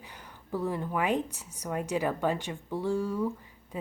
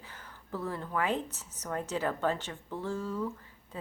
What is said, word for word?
blue and white. So I did a bunch of blue, then